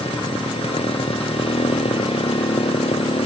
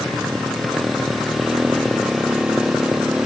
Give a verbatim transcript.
(no speech)